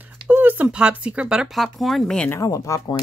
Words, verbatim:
Ooh, some Pop Secret Butter popcorn. Man, now I want popcorn.